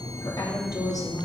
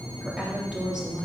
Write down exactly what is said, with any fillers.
for Adam Dorsey.